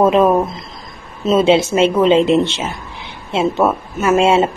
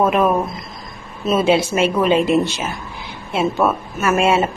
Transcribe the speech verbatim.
puro noodles, may gulay din siya. Yan po, mamaya na